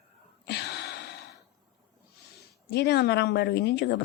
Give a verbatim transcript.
Jadi dengan orang baru ini juga